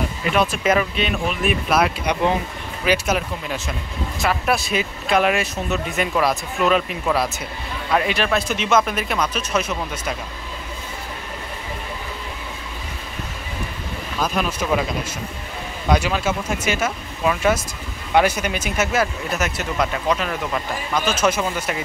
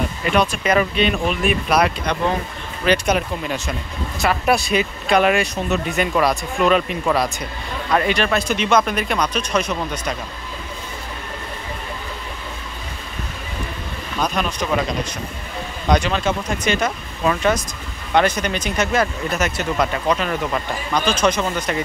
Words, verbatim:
এটা হচ্ছে parrot green, olive, black এবং রেড কালার কম্বিনেশনে চারটা শেড কালারে সুন্দর ডিজাইন করা আছে, ফ্লোরাল প্রিন্ট করা আছে। আর এটার প্রাইসটা দিব আপনাদেরকে মাত্র ছয়শো পঞ্চাশ টাকা। মাথা নষ্ট করা কালেকশন। পায়জামার কাপড় থাকছে এটা কন্ট্রাস্ট, পাড়ের সাথে ম্যাচিং থাকবে। আর এটা থাকছে দোপাট্টা, কটনের দোপাট্টা, মাত্র ছয়শো পঞ্চাশ টাকা।